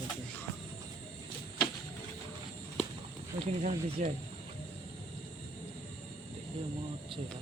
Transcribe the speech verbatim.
এখানে এখানে দিচ্ছি মনে হচ্ছে